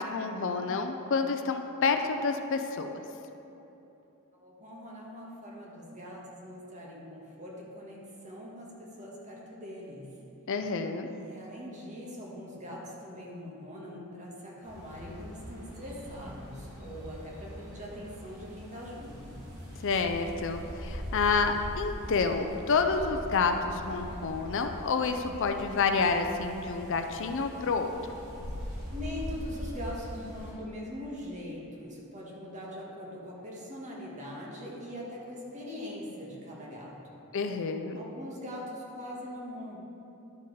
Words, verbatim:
ronronam quando estão perto das pessoas. O ronron é uma forma dos gatos mostrarem conforto e conexão com as pessoas perto deles. Aham. E, além disso, alguns gatos também ronronam para se acalmarem quando estão estressados ou até para pedir atenção de quem está junto. Certo. Ah, então, todos os gatos ronronam ou isso pode variar assim de um gatinho para o outro? Nem todos os gatos ronronam do mesmo jeito. Isso pode mudar de acordo com a personalidade e até com a experiência de cada gato. Aham. Alguns gatos quase não ronronam